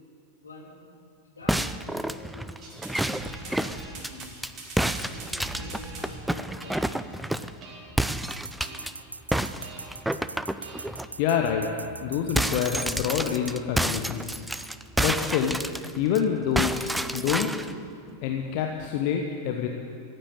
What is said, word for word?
Yeah, right. Those require a broad range of activities. But still, even those don't encapsulate everything.